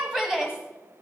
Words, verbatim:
for this.